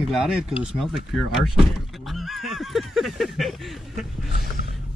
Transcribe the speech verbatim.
I'm glad because it smells like pure arson.